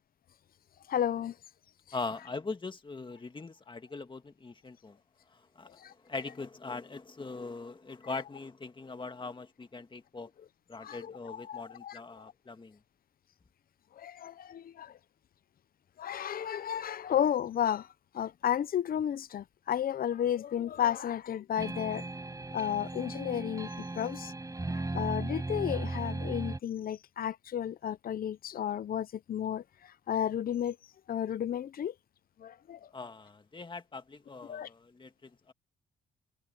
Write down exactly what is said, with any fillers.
Hello. Uh, I was just uh, reading this article about an ancient Rome, uh, adequates, and it's uh, it got me thinking about how much we can take for granted uh, with modern pl- uh, plumbing. Oh, wow. Uh, ancient Roman stuff. I have always been fascinated by their uh, engineering prowess. Uh, did they have anything like actual uh, toilets or was it more uh, rudiment, uh, rudimentary? Uh, they had public uh, latrines,